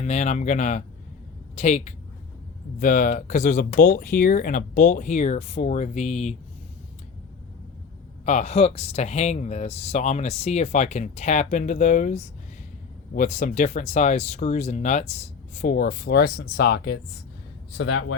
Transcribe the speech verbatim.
And then I'm gonna take the, because there's a bolt here and a bolt here for the uh, hooks to hang this. So I'm gonna see if I can tap into those with some different size screws and nuts for fluorescent sockets. So that way